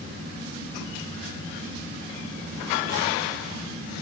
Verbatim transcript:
(no speech)